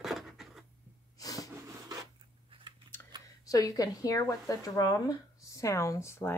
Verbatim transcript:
So you can hear what the drum sounds like.